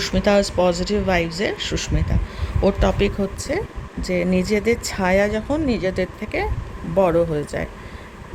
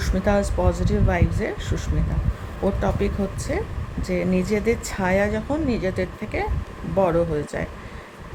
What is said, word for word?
Susmita is positive ভাইবসের Susmita. Or topic হচ্ছে যে নিজেদের ছায়া যখন নিজেদের থেকে বড় হয়ে যায়,